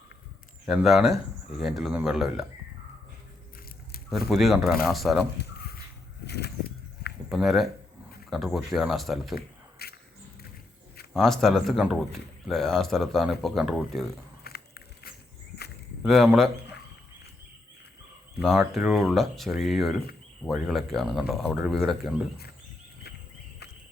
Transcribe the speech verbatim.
എന്താണ് ഈ കിണറ്റിലൊന്നും വെള്ളമില്ല. ഇതൊരു പുതിയ കിണറാണ് ആ സ്ഥലം. ഇപ്പം നേരെ കിണർ കുത്തിയാണ് ആ സ്ഥലത്ത്. ആ സ്ഥലത്ത് കിണർ കുത്തി അല്ലേ, ആ സ്ഥലത്താണ് ഇപ്പോൾ കിണർ കുത്തിയത്. ഇത് നമ്മളെ നാട്ടിലുള്ള ചെറിയൊരു വഴികളൊക്കെയാണ്. കണ്ടോ, അവിടെ ഒരു വീടൊക്കെ ഉണ്ട്.